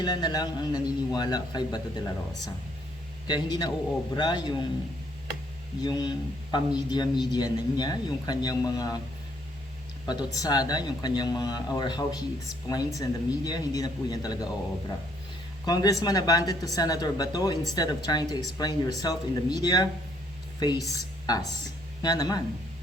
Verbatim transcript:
Sila na lang ang naniniwala kay Bato de la Rosa. Kaya hindi na uobra yung yung pamilya-media na niya, yung kanyang mga patutsada, yung kanyang mga, or how he explains in the media, hindi na po yan talaga uobra. Congressman Abante to Senator Bato, instead of trying to explain yourself in the media, face us. Nga naman.